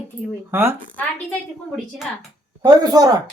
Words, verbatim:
हा अंडी जायची कोंबडीची ना होय सोरा